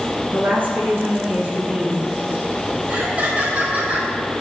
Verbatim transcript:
The last begins on the page beginning.